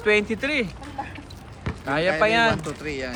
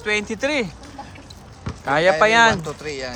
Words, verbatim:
twenty-three. Kaya pa yan. one, two, three yan.